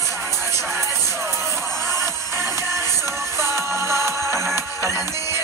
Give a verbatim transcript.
I tried so hard, I got so far, but in the